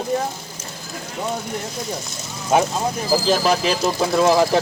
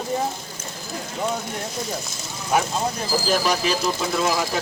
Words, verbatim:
અગિયાર બાર તેર પંદર